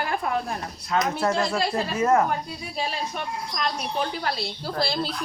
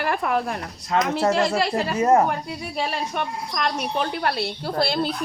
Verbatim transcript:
টাকা পাওয়া যায় না। আমি যে গেলেন সব ফার্মি পোল্ট্রি পালে কেউ